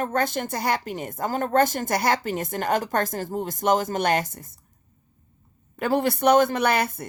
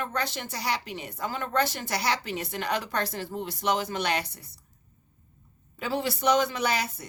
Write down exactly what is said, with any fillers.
to rush into happiness. I want to rush into happiness, and the other person is moving slow as molasses. They're moving slow as molasses.